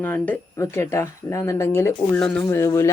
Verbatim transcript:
ാണ്ട് വെക്കട്ടാ, അല്ലാന്നുണ്ടെങ്കിൽ ഉള്ളൊന്നും വേവില്ല.